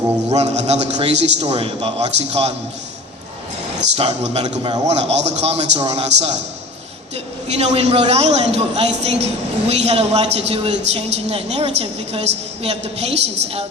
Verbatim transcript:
We'll run another crazy story about OxyContin, starting with medical marijuana. All the comments are on our side. You know, in Rhode Island, I think we had a lot to do with changing that narrative, because we have the patients out